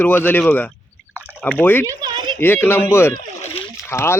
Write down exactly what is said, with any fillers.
सुरुवात झाली बघा. बोईट एक नंबर. खाल